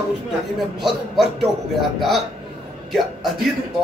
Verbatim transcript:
उस में बहुत स्पष्ट हो गया था कि अजीत